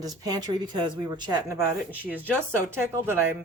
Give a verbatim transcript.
this pantry because we were chatting about it, and she is just so tickled that I'm